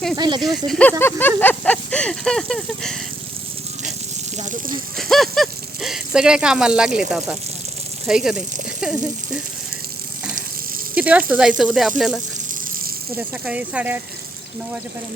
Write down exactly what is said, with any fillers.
पहिला दिवस सगळे कामाला लागलेत आता, आहे का नाही? किती वाजता जायचं उद्या आपल्याला? उद्या सकाळी साडेआठ नऊ वाजेपर्यंत.